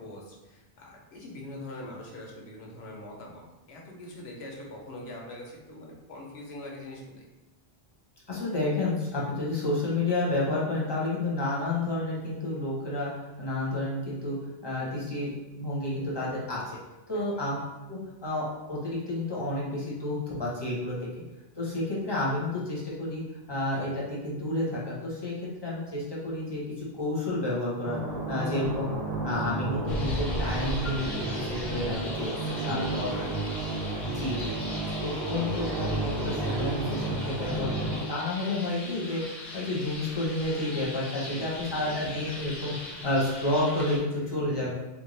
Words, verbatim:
Post আর এই যে বিভিন্ন ধরনের মানুষের আসলে বিভিন্ন ধরনের মতামত, এত কিছু দেখে আসলে কখনো কি আপনার কাছে একটু মানে কনফিউজিং লাগে জিনিসগুলি? আসলে দেখেন, আপনি যদি সোশ্যাল মিডিয়া ব্যবহার করেন তাহলে কিন্তু নানান ধরনের কিন্তু লোকেরা নানান ধরনের কিন্তু আ দৃষ্টিভঙ্গি কিন্তু তাদের আছে। তো হ্যাঁ, আমি কিন্তু আ অতিরিক্ত কিন্তু অনেক বেশি তথ্য পাচ্ছি এগুলো থেকে। তো সেক্ষেত্রে আমি কিন্তু চেষ্টা করি আ এটা থেকে দূরে থাকার। তো সেক্ষেত্রে আমি চেষ্টা করি যে কিছু কৌশল ব্যবহার করার। আ যেরকম আ আমি কিন্তু নিজের টাইমকে কিন্তু একটু সেট করে রাখি যে আ জি, জি। তো নিয়মিত ঘুম, অতটা সময় আমি সোশ্যাল মিডিয়া ব্যবহার করি। তা না হলে হয় কি যে, ওই যে doom scrolling এর যে ব্যাপারটা সেটা আপনি সারাটা দিন এরকম আ স্ক্রল করে কিন্তু চলে যাবে।